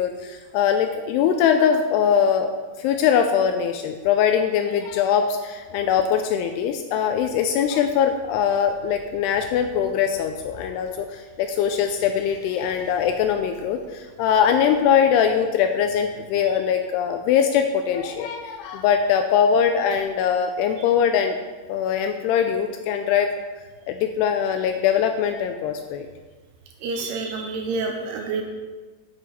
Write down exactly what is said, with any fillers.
Uh, like youth are the uh, future of our nation. Providing them with jobs and opportunities uh, is essential for uh, like national progress also, and also like social stability and uh, economic growth. Uh, unemployed uh, youth represent wa- like uh, wasted potential, but uh, powered and uh, empowered and uh, employed youth can drive uh, deploy uh, like development and prosperity. Yes, I completely ag- agree